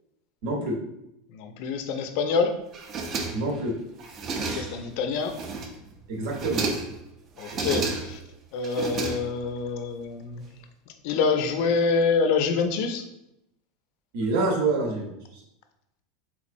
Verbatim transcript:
Non plus. Non plus. C'est un espagnol? Non plus. C'est un italien? Exactement. Ok. Euh... Il a joué à la Juventus? Il a joué à la Juventus.